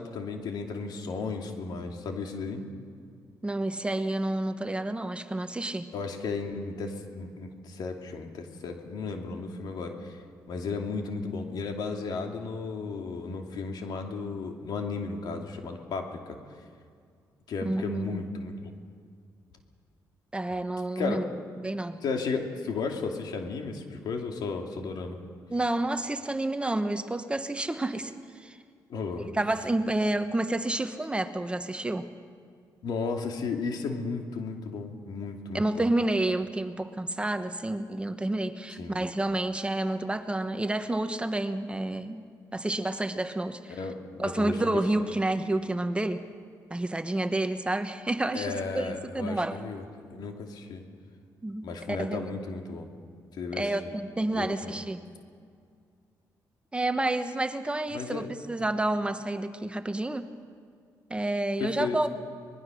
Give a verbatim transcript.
também que ele entra em sonhos e tudo mais. Sabe esse daí? Não, esse aí eu não, não tô ligada, não. Acho que eu não assisti. Eu acho que é Inter- Inception, Intercept, não lembro o nome do filme agora. Mas ele é muito, muito bom. E ele é baseado no, num filme chamado, no anime, no caso, chamado Paprika. Que é, que é muito, Hum, muito bom. é, não, não lembro Cara, bem, não. você chega, tu gosta, só assiste anime, esse tipo de coisa, ou só, só dorama? Não, não assisto anime, não. Meu esposo que assiste mais. Ele tava Oh, assim, é, eu comecei a assistir Fullmetal, já assistiu? nossa, esse, esse é muito, muito bom. Muito, Eu não muito bom. terminei, eu fiquei um pouco cansada, assim, e não terminei. Sim, Mas sim. realmente é muito bacana. E Death Note também. É, assisti bastante Death Note. É, Gosto essa muito do definição. Ryuk, né? Ryuk é o nome dele. A risadinha dele, sabe? Eu acho super, É, super eu da acho que hora. eu, eu nunca assisti. Mas É, Fullmetal tá muito, muito bom. Você deve é, eu tenho que assistir. terminar de Vale a pena. assistir. É, mas, mas então é isso. Mas Eu vou é. precisar dar uma saída aqui rapidinho. É, e eu já Perfeito. volto.